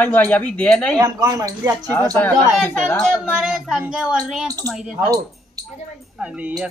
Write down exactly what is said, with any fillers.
मैं अभी दे नहीं हम कौन मंडी अच्छी को समझा है संगे मारे संगे बोल रहे हैं तुम्हारे साथ अरे